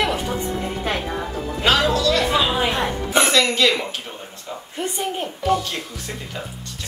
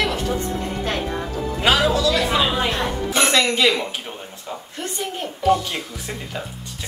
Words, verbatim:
ゲームを一つやりたいなと思って。なるほどですね。風船ゲームは聞いたことありますか？風船ゲーム。大きい風船って言ったらちっちゃ